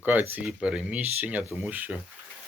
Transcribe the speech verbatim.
шукають свої переміщення, тому що